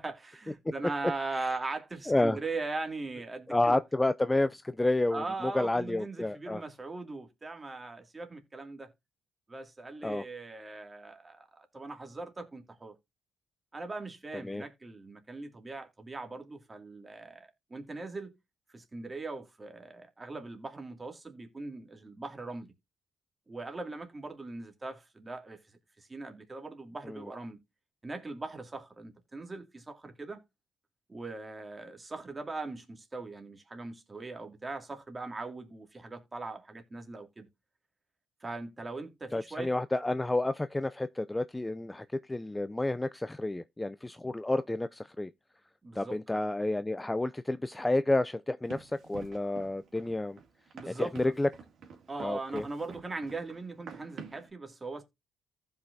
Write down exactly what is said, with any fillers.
ده أنا قعدت في آه. إسكندرية يعني قد آه، كده. قعدت بقى تمام في إسكندرية آه، والموجة آه، وكنا العالية بننزل وبتاع، في بير آه. مسعود وبتاع، ما سيبك من الكلام ده. بس قال لي: آه. "طَب أنا حذّرتك وأنت حُر." أنا بقى مش فاهم، تمام. هناك المكان ليه طبيع طبيعة برضه، فال وأنت نازل في إسكندرية وفي أغلب البحر المتوسط بيكون البحر رملي، وأغلب الأماكن برضه اللي نزلتها في ده في س في سينا قبل كده برضه البحر إمم. بيبقى رملي. هناك البحر صخر، أنت بتنزل في صخر كده، والصخر ده بقى مش مستوي، يعني مش حاجة مستوية أو بتاع، صخر بقى معوِّج وفي حاجات طالعة وحاجات نازلة وكده. فأنت لو أنت في طيب ثانية شوية واحدة، أنا هاوقّفك هنا في حتّة دلوقتي، إن حكيت لي ال المَيّة هناك صخرية، يعني في صخور، الأرض هناك صخرية. طَب أنت بالضبط آه. يعني حاولت تلبس حاجة عشان تحمي نَفْسك والّا الدنيا يعني تحمي بالضبط. رجلك؟ آه، آه، آه، أنا أوكي. أنا برضه كان عن جهل منّي كنت هانزل حافي، بس هو